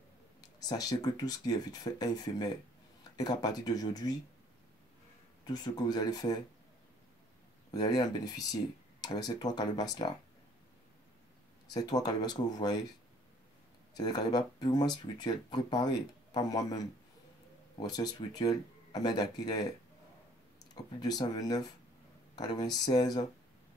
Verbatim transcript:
Sachez que tout ce qui est vite fait est éphémère. Et qu'à partir d'aujourd'hui, tout ce que vous allez faire, vous allez en bénéficier avec ces trois calebasses-là. Ces trois calebasses que vous voyez, c'est des calebasses purement spirituelles, préparées par moi-même, votre soeur spirituelle, Ahmed Akiler, au plus deux cent vingt-neuf, quatre-vingt-seize,